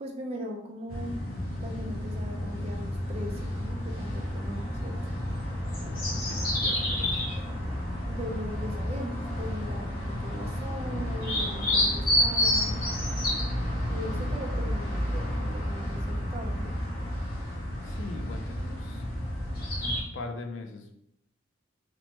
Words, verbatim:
Pues primero como también empezaron a cambiar los precios, empezando por nosotros, de los eventos, de la población, de dónde estaban, y eso creo que lo que resultaron. Sí, bueno, un par de meses